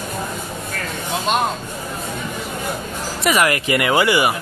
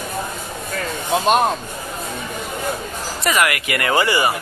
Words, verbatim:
Mamá. Ya sabes quién es, boludo.